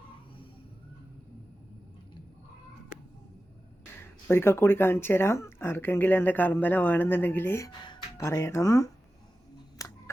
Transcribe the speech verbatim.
ഒരിക്കൽ കൂടി കാണിച്ചു തരാം. ആർക്കെങ്കിലും എൻ്റെ കർമ്മല വേണമെന്നുണ്ടെങ്കിൽ പറയണം.